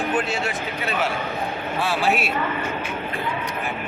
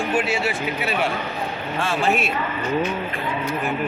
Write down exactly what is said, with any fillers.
ఇంకోటి ఏదో స్టిక్కర్ ఇవ్వాలి మహి